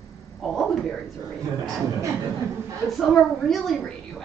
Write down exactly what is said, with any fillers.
All the berries are radioactive, but some are really radioactive.